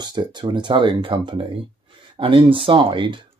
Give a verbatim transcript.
it to an Italian company, and inside